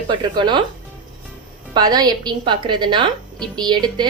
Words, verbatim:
போட்டிருக்கணும். பதம் எப்படின்னு பாக்குறதுன்னா இப்படி எடுத்து